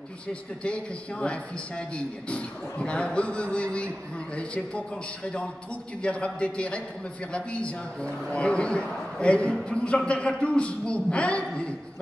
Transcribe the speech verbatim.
Tu sais ce que t'es, Christian? Ouais. Un fils indigne. Hein, oui, oui, oui, oui. Euh, c'est pas quand je serai dans le trou que tu viendras me déterrer pour me faire la bise. Hein. Ouais. Et, et, tu nous enterreras tous, vous. Hein?